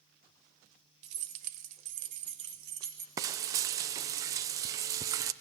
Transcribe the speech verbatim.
(no speech)